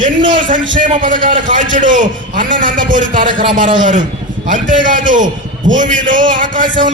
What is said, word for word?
ఎన్నో సంక్షేమ పథకాలు కాల్చడు అన్న నందమూరి తారక రామారావు గారు. అంతేకాదు భూమిలో ఆకాశం